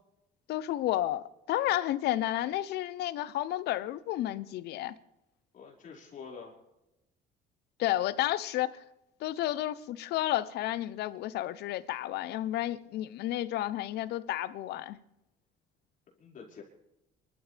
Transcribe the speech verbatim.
都是我，当然很简单了，那是那个豪门本儿的入门级别。哇，这说的，对，我当时都最后都是扶车了，才让你们在五个小时之内打完，要不然你们那状态应该都打不完。真的假的？